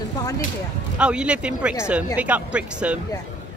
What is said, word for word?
I live here. Oh, you live in Brixham? Yeah, yeah. Big up Brixham. Yeah.